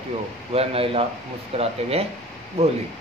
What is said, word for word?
वह महिला मुस्कुराते हुए बोली।